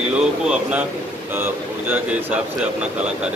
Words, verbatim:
लोगों को अपना ऊर्जा के हिसाब से अपना कलाकारी